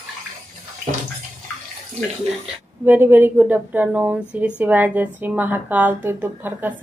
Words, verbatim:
Very very good afternoon. Shri शिवाय, जय श्री महाकाल। तो दोपहर का